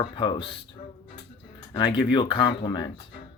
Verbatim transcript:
post and I give you a compliment